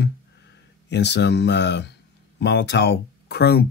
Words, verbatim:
and some uh, Molotov chrome